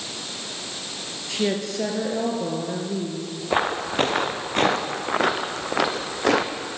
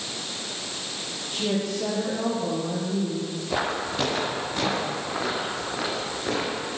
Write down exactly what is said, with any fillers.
She had set her elbow on her knee.